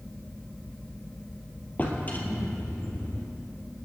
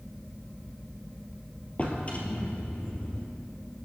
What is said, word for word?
(no speech)